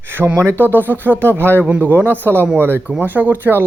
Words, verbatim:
সম্মানিত দর্শক শ্রোতা ভাই বন্ধুগণ, আসসালামু আলাইকুম। আশা করছি